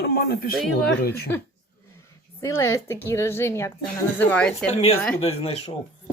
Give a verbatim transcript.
Нормально пішло, Сила. До речі. Сила, ось такий режим, як це вона називається. Я місце десь знайшов.